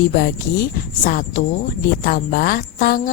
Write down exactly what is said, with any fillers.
dibagi satu ditambah tanggal